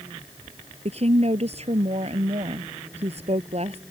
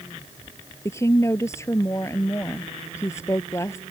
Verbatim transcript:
The king noticed her more and more. He spoke less